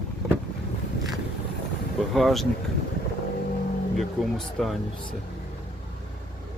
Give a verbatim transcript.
Багажник в якому стані все.